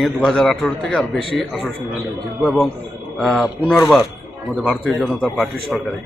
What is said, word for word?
দু হাজার আঠারো থেকে আর বেশি আসন সংখ্যা জিতবো এবং পুনর্বার আমাদের ভারতীয় জনতা পার্টির সরকারে